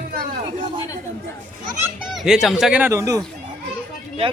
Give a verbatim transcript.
हे चमचा घे ना धोंडू.